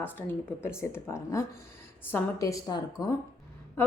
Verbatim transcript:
லாஸ்ட்டாக நீங்கள் பெப்பர் சேர்த்து பாருங்கள், செம்ம டேஸ்ட்டாக இருக்கும்.